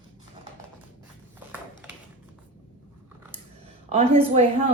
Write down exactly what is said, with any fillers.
On his way home,